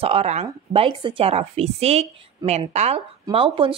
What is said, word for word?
seorang baik secara fisik, mental, maupun